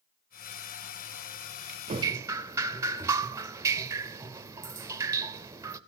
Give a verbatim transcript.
(no speech)